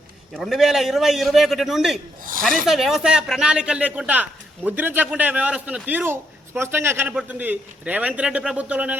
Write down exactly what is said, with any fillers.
రెండు వేల ఇరవై ఇరవై ఒకటి నుండి కనీస వ్యవసాయ ప్రణాళికలు లేకుండా ముద్రించకుండా వ్యవహరిస్తున్న తీరు స్పష్టంగా కనపడుతుంది. రేవంత్ రెడ్డి ప్రభుత్వంలోనే